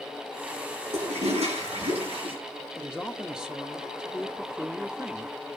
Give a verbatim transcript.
It is often assumed to be a peculiar thing.